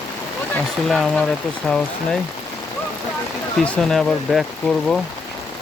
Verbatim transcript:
আসলে আমার এত সাহস নেই, পিছনে আবার ব্যাক করব।